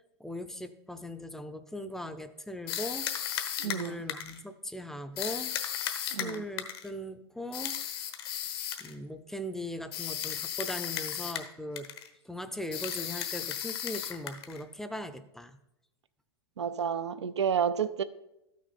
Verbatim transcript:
오, 육십 퍼센트 정도 풍부하게 틀고 물 많이 섭취하고 술 끊고 음, 목캔디 같은 거 좀 갖고 다니면서 그 동화책 읽어주기 할 때도 틈틈이 좀 먹고 이렇게 해봐야겠다. 맞아. 이게 어쨌든